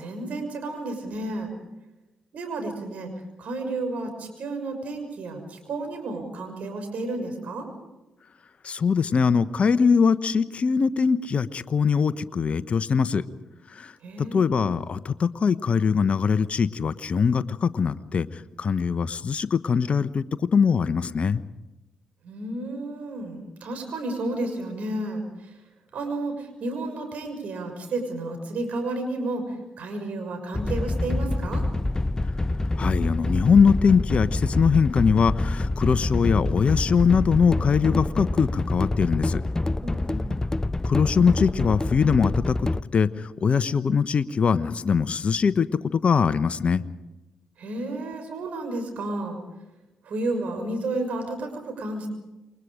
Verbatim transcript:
全然違うんですね。ではですね、海流は地球の天気や気候にも関係をしているんですか？そうですね。あの、海流は地球の天気や気候に大きく影響してます。へえ。例えば、暖かい海流が流れる地域は気温が高くなって、寒流は涼しく感じられるといったこともありますね。うーん、確かにそうですよね。あの、日本の天気や季節の移り変わりにも海流は関係をしていますか？はい、あの日本の天気や季節の変化には、黒潮や親潮などの海流が深く関わっているんです。うんうん。黒潮の地域は冬でも暖かくて、親潮の地域は夏でも涼しいといったことがありますね。へえ、そうなんですか。冬は海沿いが暖かく感じ